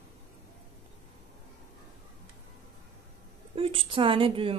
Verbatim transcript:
üç tane düğüm